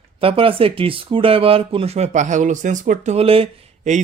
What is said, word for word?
তারপর আছে একটি স্ক্রুড্রাইভার, কোনো সময় পাখাগুলো চেঞ্জ করতে হলে এই